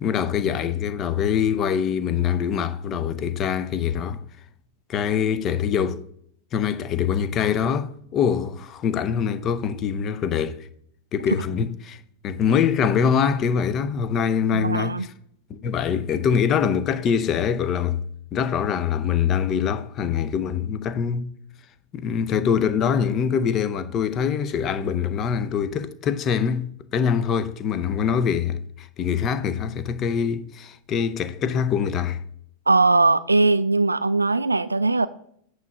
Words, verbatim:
bắt đầu cái dậy, cái bắt đầu cái quay mình đang rửa mặt, bắt đầu tẩy trang hay gì đó, cái chạy thể dục. Hôm nay chạy được bao nhiêu cây đó, ô khung cảnh hôm nay có con chim rất là đẹp, kiểu kiểu mới trồng cái hoa kiểu vậy đó. Hôm nay hôm nay hôm nay như vậy tôi nghĩ đó là một cách chia sẻ gọi là rất rõ ràng là mình đang vlog hàng ngày của mình một cách. Ừm, theo tôi trên đó những cái video mà tôi thấy sự an bình trong đó nên tôi thích thích xem ấy, cá nhân thôi chứ mình không có nói về vì người khác, người khác sẽ thích cái cái cách cách khác của người ta. Ờ, ê, nhưng mà ông nói cái này tôi thấy hợp